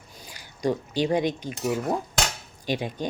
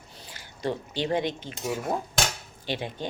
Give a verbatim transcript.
তো এবারে কি করব, এটাকে